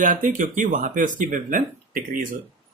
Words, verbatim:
जाती है क्योंकि वहां पे उसकी वेवलेंथ डिक्रीज हो